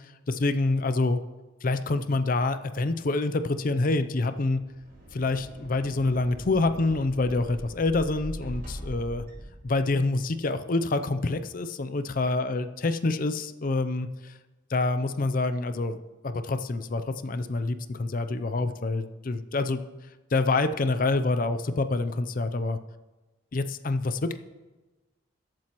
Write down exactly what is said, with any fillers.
Deswegen, also, vielleicht konnte man da eventuell interpretieren: „Hey, die hatten vielleicht, weil die so 'ne lange Tour hatten und weil die auch etwas älter sind und, äh, weil deren Musik ja auch ultra komplex ist und ultra, äh, technisch ist“, ähm, da muss man sagen, also aber trotzdem, es war trotzdem eines meiner liebsten Konzerte überhaupt, weil d also, der Vibe generell war da auch super bei dem Konzert, aber jetzt an was wirk